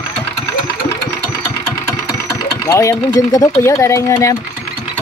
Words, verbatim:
Rồi em cũng xin kết thúc video tại đây nha anh em.